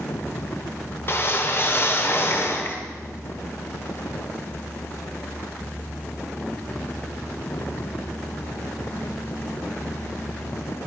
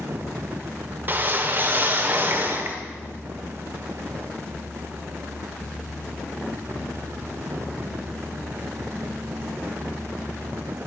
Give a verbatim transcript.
(no speech)